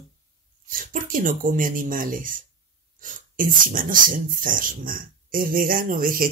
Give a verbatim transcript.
¿Por qué no come animales? Encima no se enferma, es vegano, vegetariano.